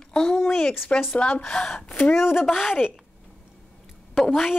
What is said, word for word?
only express love through the body. But why